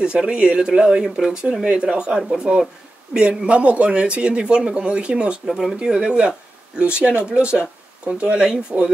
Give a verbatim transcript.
se ríe del otro lado ahí en producción en vez de trabajar, por favor. Bien, vamos con el siguiente informe, como dijimos, lo prometido es deuda. Luciano Plosa con toda la info de